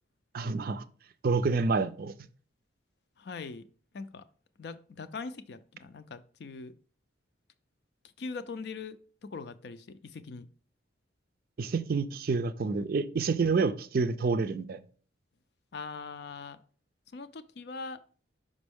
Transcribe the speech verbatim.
あ、まあ、ご、ろくねんまえだと。はい。なんか、だ、蛇甘遺跡だっけななんかっていう、気球が飛んでるところがあったりして、遺跡に。遺跡に気球が飛んでる。え、遺跡の上を気球で通れるみたいな。あー、その時は、